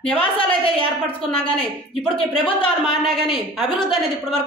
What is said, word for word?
నివాసాలు అయితే ఏర్పరచుకున్నా కానీ ఇప్పటికీ ప్రభుత్వాలు మారినా కానీ అభివృద్ధి అనేది ఇప్పటివరకు